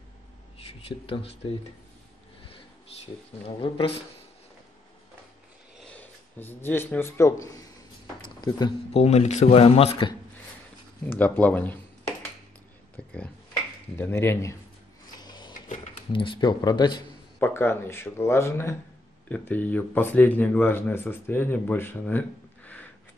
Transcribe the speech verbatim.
Еще что-то там стоит. Все это на выброс. Здесь не успел. Вот это полнолицевая маска для плавания. Такая, для ныряния. Не успел продать. Пока она еще глаженная. Это ее последнее глаженное состояние. Больше она